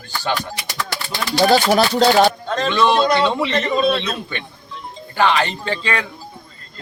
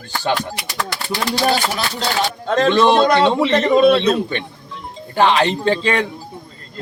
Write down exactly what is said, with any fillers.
বিশ্বাস আছে। তৃণমূলী লুম্পেন, এটা আইপ্যাকের